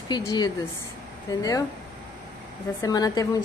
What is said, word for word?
pedidos, entendeu? Essa semana teve um